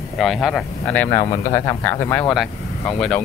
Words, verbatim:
Rồi hết rồi, anh em nào mình có thể tham khảo thêm máy qua đây. Còn về độ